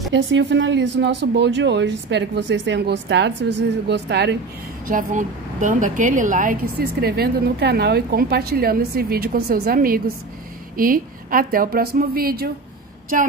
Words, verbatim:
E assim eu finalizo o nosso bowl de hoje. Espero que vocês tenham gostado. Se vocês gostarem, já vão dando aquele like, se inscrevendo no canal e compartilhando esse vídeo com seus amigos. E até o próximo vídeo. Tchau!